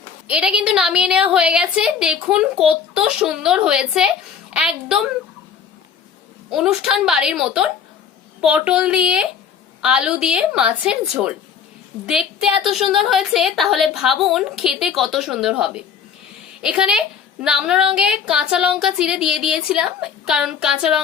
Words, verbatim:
এটা কিন্তু নামিয়ে নেওয়া হয়ে গেছে, দেখুন কত সুন্দর হয়েছে, একদম অনুষ্ঠান বাড়ির মতন। পটল দিয়ে আলু দিয়ে মাছের ঝোল, দেখতে এত সুন্দর হয়েছে, তাহলে ভাবুন খেতে কত সুন্দর হবে। এখানে নামনা রঙে কাঁচা লঙ্কা চিড়ে দিয়ে দিয়েছিলাম, কারণ কাঁচা